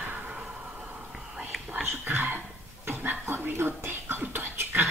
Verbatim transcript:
Oui, moi je crains pour ma communauté comme toi tu crains.